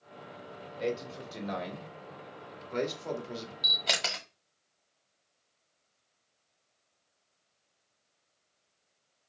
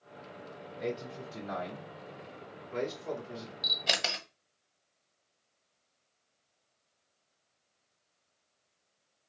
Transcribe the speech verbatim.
eighteen fifty-nine, placed for the president.